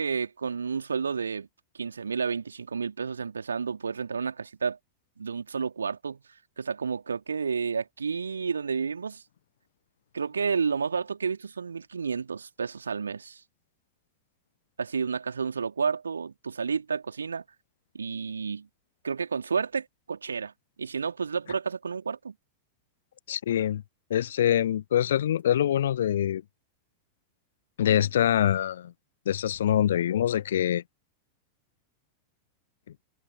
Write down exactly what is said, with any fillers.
que con un sueldo de quince mil a veinticinco mil pesos empezando, puedes rentar una casita de un solo cuarto, que está como creo que aquí donde vivimos, creo que lo más barato que he visto son mil quinientos pesos al mes. Así, una casa de un solo cuarto, tu salita, cocina y creo que con suerte, cochera. Y si no, pues es la pura casa con un cuarto. Sí, este, pues es, es lo bueno de, de esta, de esta zona donde vivimos, de que